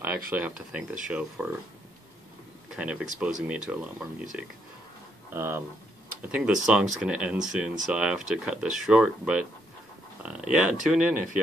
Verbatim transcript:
I actually have to thank this show for kind of exposing me to a lot more music. Um, I think this song's going to end soon, so I have to cut this short, but uh, yeah, tune in if you